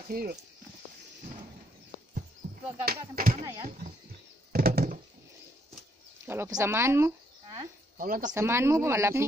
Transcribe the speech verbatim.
Kecil. Dua gagak sampai mana ya? Kalau kesamaanmu? Hah? Kesamaanmu pun malam